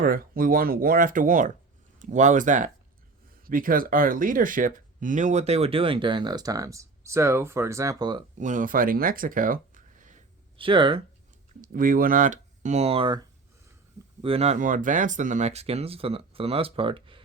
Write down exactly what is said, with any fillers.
we won war after war. Why was that? Because our leadership knew what they were doing during those times. So, for example, when we were fighting Mexico, sure, we were not more we were not more advanced than the Mexicans for the, for the most part,